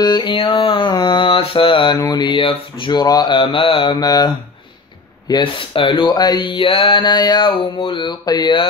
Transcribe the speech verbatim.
الإنسان ليفجر أمامه يسأل أيان يوم القيامة